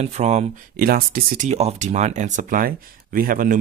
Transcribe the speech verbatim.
from elasticity of demand and supply, we have a